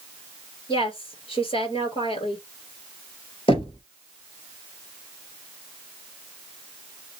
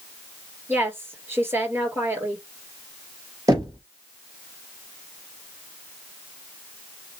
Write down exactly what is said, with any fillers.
Yes, she said, now quietly.